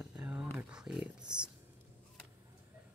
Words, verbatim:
No other plates.